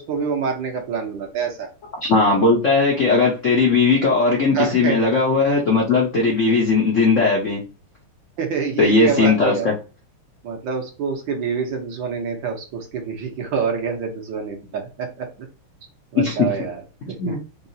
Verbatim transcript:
उसको भी वो मारने का प्लान बनाता है ऐसा। हाँ, बोलता है कि अगर तेरी बीवी का ऑर्गन किसी में लगा हुआ है तो मतलब तेरी बीवी जिन, जिंदा है अभी। तो ये ये क्या सीन बात था है उसका। यार। मतलब उसको उसके बीवी से दुश्मनी नहीं था, उसको उसके बीवी के और क्या से दुश्मनी था। बताओ यार।